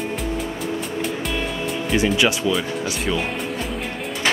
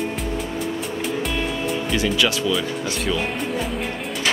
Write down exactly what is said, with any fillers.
using just wood as fuel.